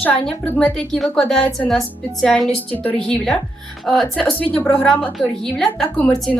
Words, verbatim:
Предмети, які викладаються на спеціальності торгівля. Це освітня програма торгівля та комерційна